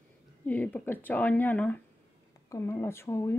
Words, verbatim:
Y porque cho nha nó còn mà là xôi